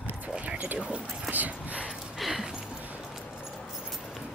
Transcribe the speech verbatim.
It's really hard to do. Oh my gosh.